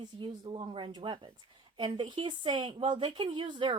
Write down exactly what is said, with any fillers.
use the long-range weapons. And the, he's saying, well, they can use their